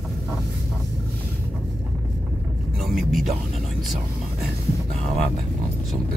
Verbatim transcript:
non mi bidonano, insomma. Eh, no, vabbè, sono